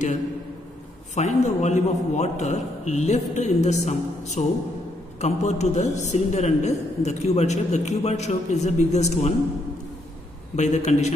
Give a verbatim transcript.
Find the volume of water left in the sump. So compared to the cylinder and the cuboid shape, the cuboid shape is the biggest one by the condition.